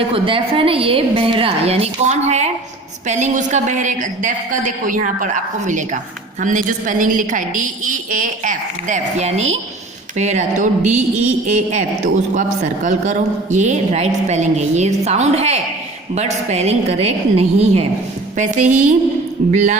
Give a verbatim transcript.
देखो डेफ है ना, ये बहरा यानी कौन है, स्पेलिंग उसका बहरे डेफ का देखो यहाँ पर आपको मिलेगा, हमने जो स्पेलिंग लिखा है D E A F, def यानी बहरा, तो डी ई ए एफ, तो उसको आप सर्कल करो, ये राइट स्पेलिंग है, ये साउंड है बट स्पेलिंग करेक्ट नहीं है। वैसे ही ब्लाइंड